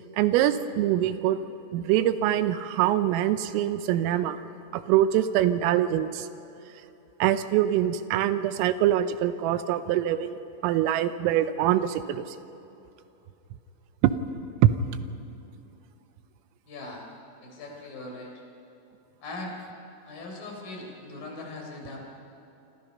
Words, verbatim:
And this movie could redefine how mainstream cinema approaches the intelligence, experience, and the psychological cost of the living a life built on the secrecy. Yeah, exactly, you're right. And I also feel Durandar has rhythm.